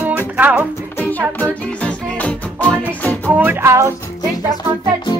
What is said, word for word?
gut drauf. Ich hab nur dieses Leben und ich seh gut aus. Nicht das Konfetti